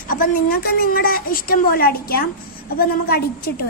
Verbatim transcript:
അപ്പം നിങ്ങൾക്ക് നിങ്ങളുടെ ഇഷ്ടം പോലെ അടിക്കാം. അപ്പം നമുക്ക് അടിച്ചിട്ട്